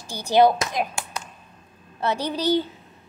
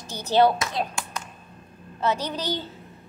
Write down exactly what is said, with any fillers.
detail there. Uh, D V D